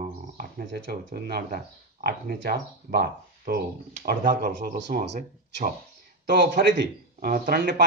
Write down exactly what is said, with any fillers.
આઠ ને ચાર ચૌદ, ચૌદ ને અડધા, આઠ ને ચાર બાર, તો અડધા કરશો તો શું હશે? છ. તો ફરીથી ત્રણ ને પાંચ